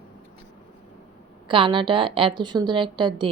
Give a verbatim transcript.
Canada এত সুন্দর একটা দেশ।